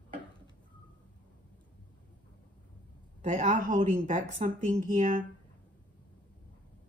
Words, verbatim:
They are holding back something here.